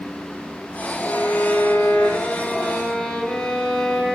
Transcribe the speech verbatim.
(no speech)